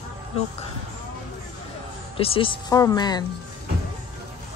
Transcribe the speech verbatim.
Look, this is for men.